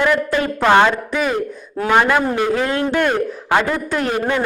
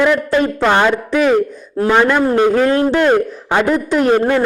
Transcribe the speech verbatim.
பார்த்து மனம் நெகிழ்ந்து அடுத்து என்ன